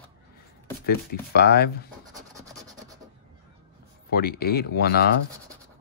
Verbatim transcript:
fifty-five, forty-eight, one off,